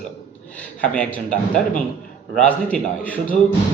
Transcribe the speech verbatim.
আমি একজন ডাক্তার এবং রাজনীতি নয়, শুধু